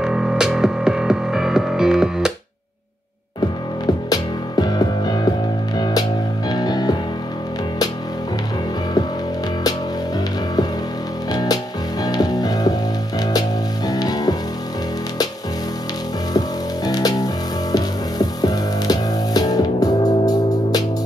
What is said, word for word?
(no speech)